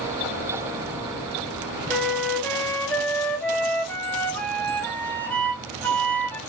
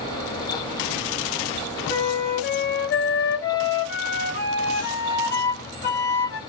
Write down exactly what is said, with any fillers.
(no speech)